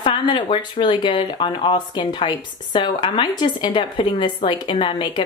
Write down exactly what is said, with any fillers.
find that it works really good on all skin types. So I might just end up putting this like in my makeup